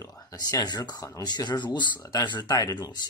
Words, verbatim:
那现实可能确实如此，但是带着这种